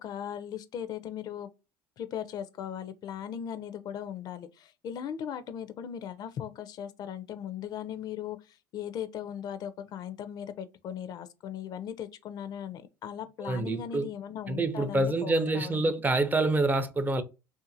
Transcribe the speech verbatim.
ఒక లిస్ట్ ఏదైతే మీరు ప్రిపేర్ చేసుకోవాలి. ప్లానింగ్ అనేది కూడా ఉండాలి. ఇలాంటి వాటి మీద కూడా మీరు ఎలా ఫోకస్ చేస్తారంటే, ముందుగానే మీరు ఏదైతే ఉందో అది ఒక కాగితం మీద పెట్టుకొని, రాసుకొని ఇవన్నీ తెచ్చుకున్నాను అని అలా అవునండి. ప్లానింగ్ ఇప్పుడు అనేది ఏమన్నా అంటే ఇప్పుడు ఉంటదండి ప్రెజెంట్ ఫోకస్ జనరేషన్‌లో రావడానికి? కాగితాల మీద రాసుకోవడం